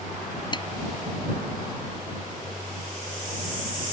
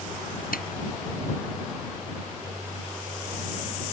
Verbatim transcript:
(no speech)